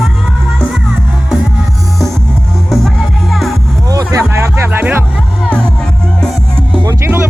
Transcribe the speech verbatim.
โอ้เสียบไรครับเสียบไรพี่น้องคนชิงลูก